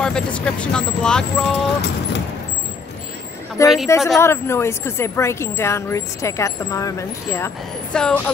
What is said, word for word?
More of a description on the blog roll. There, there's a lot of noise because they're breaking down Roots Tech at the moment, yeah. So.